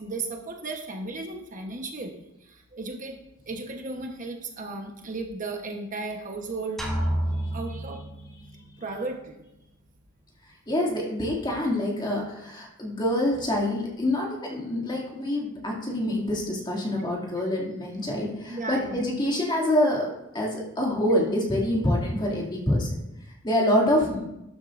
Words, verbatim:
They support their families and financially. Educate, educated women helps um, lift the entire household out of poverty. Yes, they, they can, like a girl child, not even like we actually made this discussion about girl and men child, but Yeah. education as a as a whole is very important for every person. There are a lot of